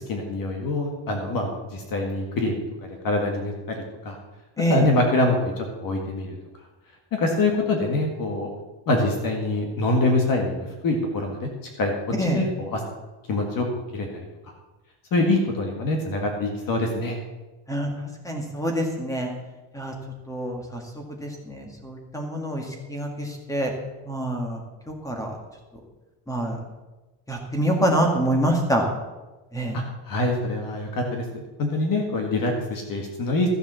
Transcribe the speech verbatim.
好きな匂いを、あの、まあ、実際にクリームとかで体に塗ったりとか、あとはね、ええ。枕元にちょっと置いてみるとか、なんかそういうことでね、こう、まあ、実際にノンレム睡眠の低いところまでしっかり心地で、ええ。こう、朝気持ちよく起きれたりとか、そういういいことにもね、繋がっていきそうですね。ああ、確かにそうですね。いや、ちょっと早速ですね、そういったものを意識がけして、まあ、今日からちょっと、まあ、やってみようかなと思いました。ええ。あ、はい、それは良かったです。ほんとにね、こういうリラックスして質のいい